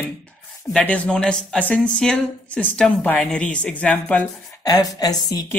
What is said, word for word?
that is known as essential system binaries. Example, F S C K